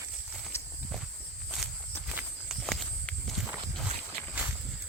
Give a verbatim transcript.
(no speech)